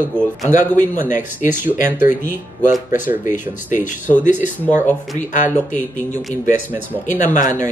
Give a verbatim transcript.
goal, ang gagawin mo next is you enter the wealth preservation stage. So this is more of reallocating yung investments mo in a manner